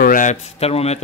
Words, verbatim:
We're at thermometer